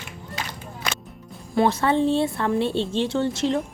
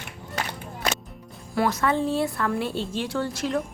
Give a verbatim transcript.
মশাল নিয়ে সামনে এগিয়ে চলছিল।